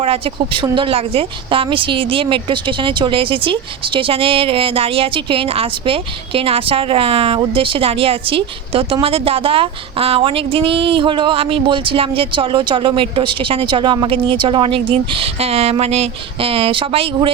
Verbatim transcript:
আছে, খুব সুন্দর লাগছে। তো আমি সিঁড়ি দিয়ে মেট্রো স্টেশনে চলে এসেছি। স্টেশনে দাঁড়িয়ে আছি, ট্রেন আসবে, ট্রেন আসার উদ্দেশ্যে দাঁড়িয়ে আছি। তো তোমাদের দাদা অনেক দিনই হলো আমি বলছিলাম যে চলো চলো মেট্রো স্টেশনে চলো, আমাকে নিয়ে চলো। অনেক দিন মানে সবাই ঘুরে